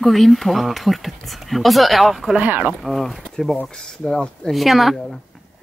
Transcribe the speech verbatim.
Går vi in på ja. torpet. Och så, ja, kolla här då. Ja, tillbaks. Där allt en gång Tjena.